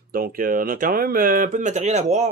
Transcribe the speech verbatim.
Donc, euh, on a quand même euh, un peu de matériel à voir.